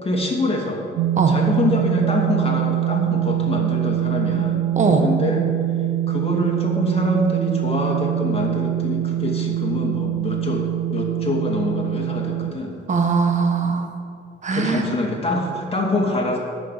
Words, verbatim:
그냥 시골에서 어. 자기 혼자 그냥 땅콩 갈아놓고 땅콩 버터 만들던 사람이야. 어. 근데 그거를 조금 사람들이 좋아하게끔 만들었더니 그게 지금은 뭐 몇 조, 몇 조가 넘어가는 회사가 됐거든. 아. 그 단순하게 땅, 땅콩 갈아서